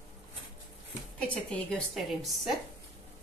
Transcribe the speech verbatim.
Peçeteyi göstereyim size.